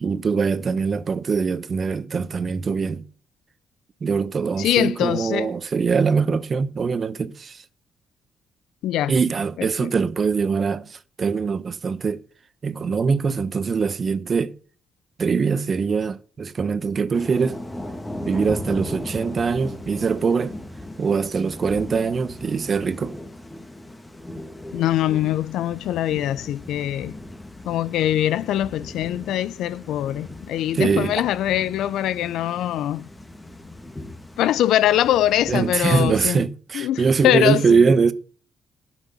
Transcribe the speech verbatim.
Y pues vaya también la parte de ya tener el tratamiento bien de Sí, ortodoncia, entonces, como sería la mejor opción, obviamente. ya, Y a- eso te perfecto. lo puedes llevar a términos bastante económicos. Entonces la siguiente trivia sería básicamente ¿en qué prefieres? ¿Vivir hasta los ochenta años y ser pobre o hasta los cuarenta años y ser rico? No, no, a mí me gusta mucho la vida, así que como que vivir hasta los ochenta y ser pobre. Y después me las Sí, arreglo para que no, para superar la pobreza, pero entiendo, sí, sí. Yo sí me pero referiría a eso.